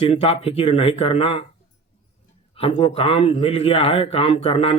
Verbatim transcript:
चिंता फिक्र नहीं करना, हमको काम मिल गया है, काम करना